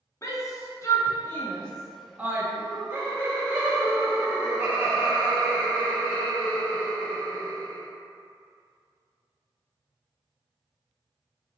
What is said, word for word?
Mister Penis, I...